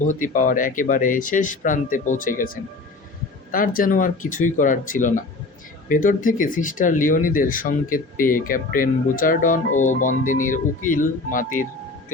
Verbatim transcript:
অব্যাহতি পাওয়ার একেবারে শেষ প্রান্তে পৌঁছে গেছেন। তার যেন আর কিছুই করার ছিল না। ভেতর থেকে সিস্টার লিওনিদের সংকেত পেয়ে ক্যাপ্টেন বুচারডন ও বন্দিনীর উকিল মাতির